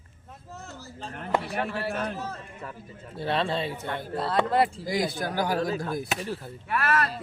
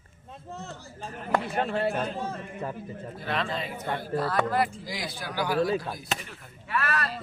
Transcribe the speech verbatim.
Run হয়ে গেছে।